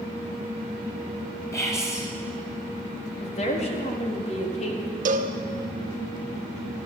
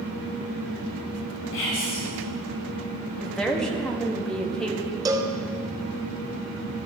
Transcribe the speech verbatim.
Yes. There should happen to be a cave.